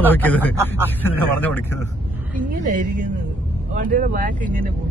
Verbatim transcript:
നോക്കിയത് പറഞ്ഞു കൊടുക്കുന്നത് ഇങ്ങനെയായിരിക്കുന്നത് വണ്ടിയുടെ ബാക്ക് ഇങ്ങനെ പോകും.